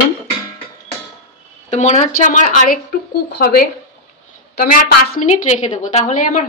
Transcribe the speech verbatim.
তো মনে হচ্ছে আমার আর একটু কুক হবে, তো আমি আর পাঁচ মিনিট রেখে দেবো, তাহলে আমার